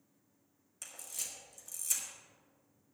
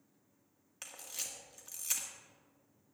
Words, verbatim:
(no speech)